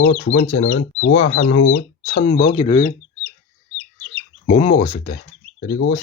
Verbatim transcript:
두 번째는 부화한 후 첫 먹이를 못 먹었을 때, 그리고